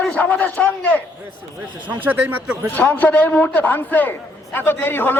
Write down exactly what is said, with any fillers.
আমাদের সঙ্গে সংসদ এই মাত্র সংসদ এই মুহূর্তে ভাঙছে, এত দেরি হলো।